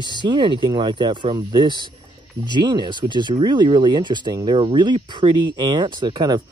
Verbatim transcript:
seen anything like that from this genus, which is really, really interesting. They're really pretty ants. They're kind of